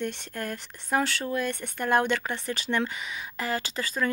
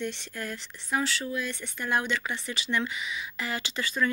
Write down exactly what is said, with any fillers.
gdzieś w Saint-Chouet, Estée Lauder klasycznym, czy też w którymś